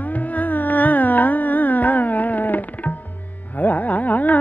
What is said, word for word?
(no speech)